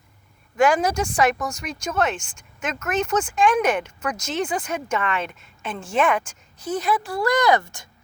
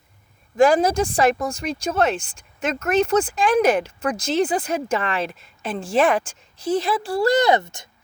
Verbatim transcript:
Then the disciples rejoiced. Their grief was ended, for Jesus had died, and yet he had lived.